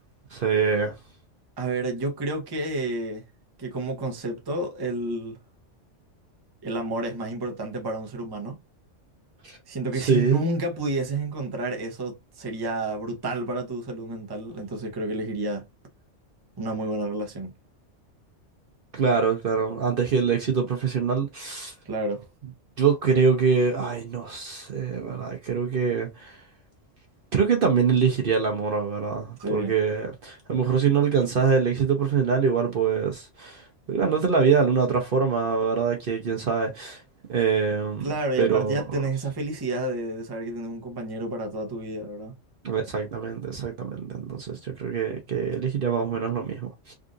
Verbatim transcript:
Sí, A ver, yo creo que, que como concepto el, el amor es más importante para un ser humano. Siento que si sí, nunca pudieses encontrar eso sería brutal para tu salud mental, entonces creo que elegiría una muy buena relación. claro, claro. Antes que el éxito profesional, Claro. yo creo que, ay, no sé, ¿verdad? Creo que, creo que también elegiría el amor, ¿verdad? Sí, Porque a lo mejor si no alcanzas el éxito profesional, igual pues ganarte la vida de alguna otra forma, ¿verdad? Que quién sabe. Eh, claro, y aparte ya tenés pero esa felicidad de, de saber que tenés un compañero para toda tu vida, ¿verdad? exactamente, exactamente. Entonces yo creo que, que elegiría más o menos lo mismo.